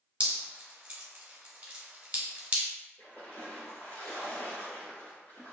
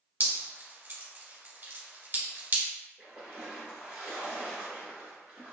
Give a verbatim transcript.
(no speech)